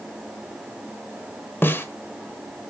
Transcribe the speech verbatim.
(no speech)